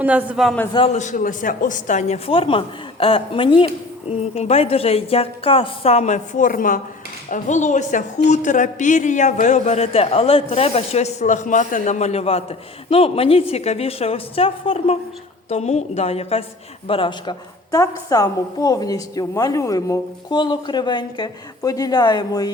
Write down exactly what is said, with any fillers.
У нас з вами залишилася остання форма. Мені байдуже, яка саме форма волосся, хутра, пір'я ви оберете, але треба щось лахмате намалювати. Ну, мені цікавіше ось ця форма, тому, да, якась барашка. Так само повністю малюємо коло кривеньке, поділяємо її.